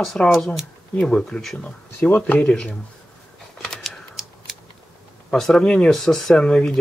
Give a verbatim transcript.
сразу и выключено. Всего три режима. По сравнению с эс эн мы видим